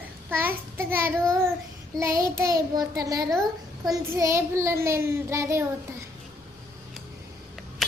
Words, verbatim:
Pastor గారు light అయిపోతున్నారు, కొంతసేపులో నేను రెడీ అవుతా.